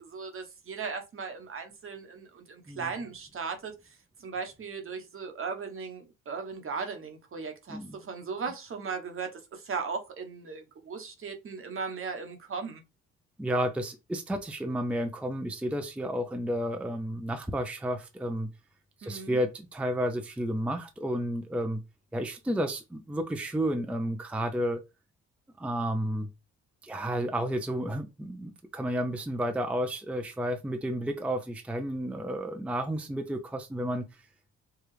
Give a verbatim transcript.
so, dass jeder erst mal im Einzelnen in und im Mhm. Kleinen startet, zum Beispiel durch so Urbaning Urban Gardening Projekte. Hast du Mhm. von so was schon mal gehört? Das ist ja auch in, äh, Großstädten immer mehr im Kommen. Ja, das ist tatsächlich immer mehr im Kommen. Ich sehe das hier auch in der, ähm, Nachbarschaft. Ähm, das Mhm. wird teilweise viel gemacht und, ähm, ja, ich finde das wirklich schön, ähm, grade, ähm, ja, auch jetzt so kann man ja 'n bisschen weiter aus äh, schweifen mit dem Blick auf die steigenden, äh, Nahrungsmittelkosten, wenn man